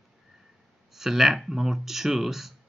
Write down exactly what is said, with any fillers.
select mode choose